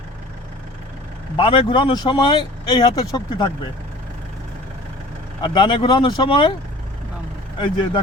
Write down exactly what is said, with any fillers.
বামে ঘোরানোর সময় এই হাতে শক্তি থাকবে, আর ডানে ঘোরানোর সময় এই যে